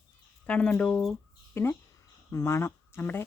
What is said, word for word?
കാണുന്നുണ്ടോ? പിന്നെ മണം, നമ്മുടെ